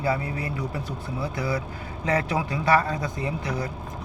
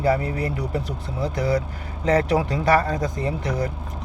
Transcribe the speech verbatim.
อย่ามีเวรอยู่เป็นสุขเสมอเถิดและจงถึงทางอันเกษมเถิด